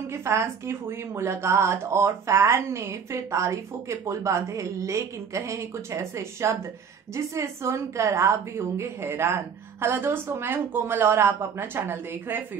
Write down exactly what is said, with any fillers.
उनके फैंस की हुई मुलाकात और फैन ने फिर तारीफों के पुल बांधे, लेकिन कहे हैं कुछ ऐसे शब्द जिसे सुनकर आप भी होंगे हैरान। हेलो दोस्तों, मैं हूं कोमल और आप अपना चैनल देख रहे हैं।